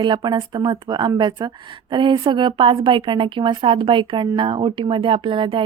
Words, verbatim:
याला पण असतं महत्त्व आंब्याचं. तर हे सगळं पाच बायकांना किंवा सात बायकांना ओटीमध्ये आपल्याला द्यायचं